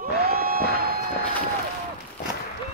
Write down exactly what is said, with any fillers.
(no speech)